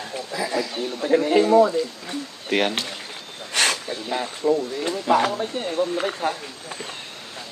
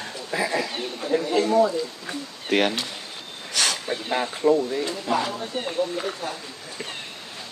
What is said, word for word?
Hình khi mua thì tiền. Phải là khô đấy.